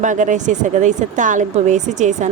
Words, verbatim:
బాగా రైస్ చేశాను కదా, ఈసారి తాలింపు వేసి చేశాను.